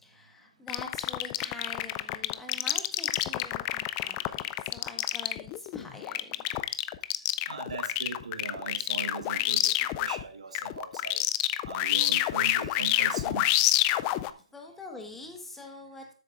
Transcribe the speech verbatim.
That's really kind of you. I might take you on a so I feel like inspired. Uh, that's great to hear. It's always a good to share yourself outside uh, your your comfort zone. Totally. So what